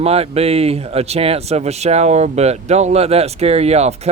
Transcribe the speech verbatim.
Might be a chance of a shower, but don't let that scare you off.